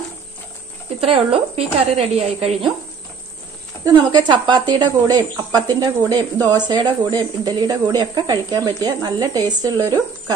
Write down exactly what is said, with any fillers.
ഇത്രയേ ഉള്ളൂ. ഈ കറി റെഡിയായി കഴിഞ്ഞു. ഇത് നമുക്ക് ചപ്പാത്തിയുടെ കൂടെയും അപ്പത്തിന്റെ കൂടെയും ദോശയുടെ കൂടെയും ഇഡ്ഡലിയുടെ കൂടെയും ഒക്കെ കഴിക്കാൻ പറ്റിയ നല്ല ടേസ്റ്റ് ഉള്ളൊരു